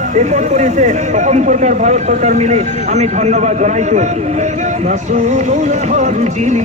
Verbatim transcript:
Effort করেছে অসম সরকার ভারত সরকার মিলি আমি ধন্যবাদ জানাইছো।